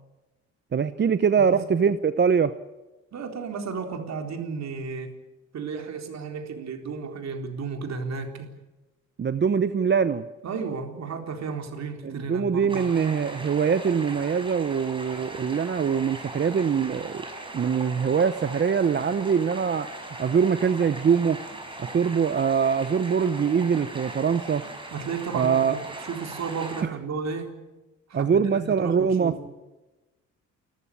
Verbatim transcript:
طب احكي لي كده، رحت بس فين في ايطاليا؟ لا طالع مثلا لو كنت قاعدين آه، في اللي هي حاجة اسمها هناك الدومو، حاجة بتدومو كده هناك. ده الدومو دي في ميلانو. أيوة، وحتى فيها مصريين كتير هناك الدومو دي برضه. من هواياتي المميزة، واللي أنا ومن سفريات ال- من الهواية السفرية اللي عندي إن أنا أزور مكان زي الدومو، أزور بو- آه، أزور برج إيفل في فرنسا، هتلاقيك طبعا لما آه، بتشوف الصور بقى وكده، فاللي هو إيه، أزور حبيت إن أنت مثلا تروح روما. وتشوف.